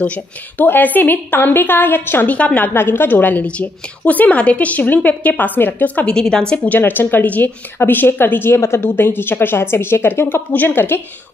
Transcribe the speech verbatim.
दोष है। तो ऐसे में तांबे का या चांदी का आप नाग नागिन का जोड़ा ले लीजिए, उसे महादेव के शिवलिंग के पास में रख के उसका विधि विधान से पूजन अर्चन कर लीजिए, अभिषेक कर दीजिए, मतलब दूध दही घी शक्कर शहद से अभिषेक करके उनका पूजन करके